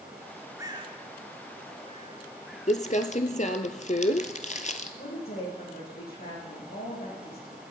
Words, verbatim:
Disgusting sound of food.